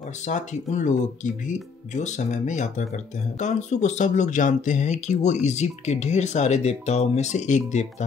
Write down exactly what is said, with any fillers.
और साथ ही उन लोगों की भी जो समय में यात्रा करते हैं। कांसू को सब लोग जानते हैं कि वो इजिप्ट के ढेर सारे देवताओं में से एक देवता